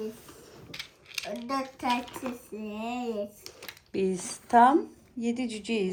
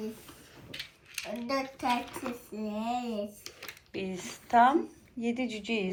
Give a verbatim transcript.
Dört tatlısı. Biz tam yedi cüceyiz.